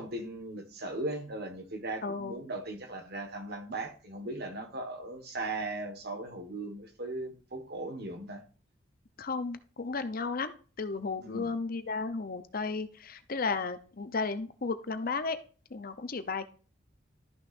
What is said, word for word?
thông tin lịch sử ấy, nên là nhiều khi ra cũng Ồ. muốn đầu tiên chắc là ra thăm Lăng Bác, thì không biết là nó có ở xa so với Hồ Gươm với với phố cổ nhiều không ta? Không, cũng gần nhau lắm. Từ Hồ Ừm. Gươm đi ra Hồ Tây, tức là ra đến khu vực Lăng Bác ấy, thì nó cũng chỉ vài